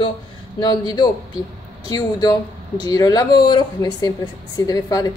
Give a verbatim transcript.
non li doppi, chiudo, giro il lavoro, come sempre si deve fare